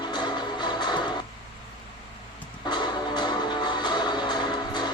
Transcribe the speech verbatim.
(no speech)